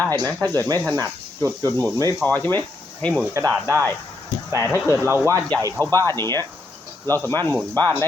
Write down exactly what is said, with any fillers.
ได้นะถ้าเกิดไม่ถนัดจุดจุดหมุนไม่พอใช่ไหมให้หมุนกระดาษได้แต่ถ้าเกิดเราวาดใหญ่เท่าบ้านอย่างเงี้ยเราสามารถหมุนบ้านได้